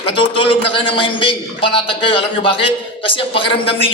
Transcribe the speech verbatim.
Natutulog na kayo ng mahimbing, panatag kayo. Alam nyo bakit? Kasi ang pakiramdam ninyo,